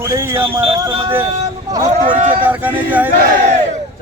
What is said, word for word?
पुढेही या महाराष्ट्रामध्ये ऊसतोडीचे कारखाने जे आहेत